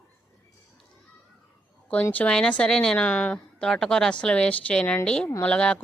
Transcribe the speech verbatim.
కొంచెమైనా సరే నేను తోటకూర అస్సలు వేస్ట్ చేయనండి. మునగాకు